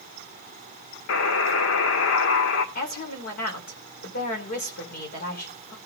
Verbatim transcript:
As Herman went out, the Baron whispered me that I should